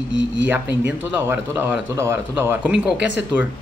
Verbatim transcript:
e, e aprendendo toda hora, toda hora, toda hora, toda hora. Como em qualquer setor.